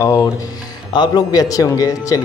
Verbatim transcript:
और आप लोग भी अच्छे होंगे। चलिए